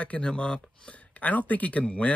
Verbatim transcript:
backing him up. I don't think he can win.